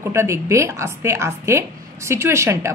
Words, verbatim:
কোটা দেখবে আস্তে আস্তে সিচুয়েশনটা